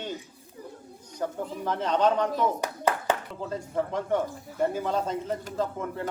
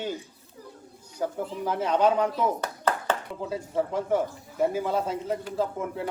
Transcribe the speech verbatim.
शब्द सुमनाने आभार मानतो. सरपंच त्यांनी मला सांगितलं की तुमचा फोन पे